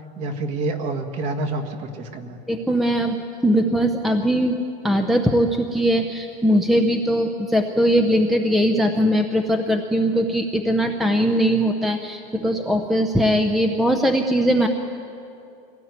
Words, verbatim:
या फिर ये अ, किराना शॉप से परचेज़ करना है? देखो मैं अब बिकॉज़ अभी आदत हो चुकी है, मुझे भी तो ज़ेप्टो ये ब्लिंकिट यही ज़्यादा मैं प्रेफ़र करती हूँ क्योंकि इतना टाइम नहीं होता है बिकॉज़ ऑफ़िस है, ये बहुत सारी चीज़ें मैं